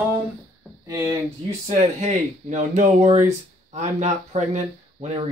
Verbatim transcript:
home and you said, hey, you know, no worries, I'm not pregnant, whenever